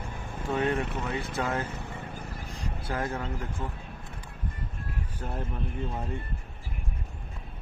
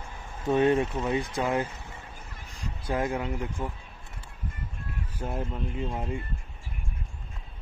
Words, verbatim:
तो ये देखो भाई चाय चाय का रंग देखो, चाय बन गई हमारी।